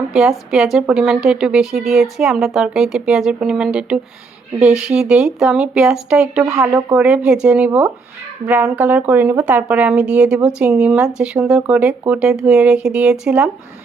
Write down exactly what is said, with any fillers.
পেঁয়াজ পেঁয়াজের পরিমাণটা একটু বেশি দিয়েছি, আমরা তরকারিতে পেঁয়াজের পরিমাণটা একটু বেশি দেই। তো আমি পেঁয়াজটা একটু ভালো করে ভেজে নিব, ব্রাউন কালার করে নিব। তারপরে আমি দিয়ে দিব চিংড়ি মাছ, যে সুন্দর করে কুটে ধুয়ে রেখে দিয়েছিলাম।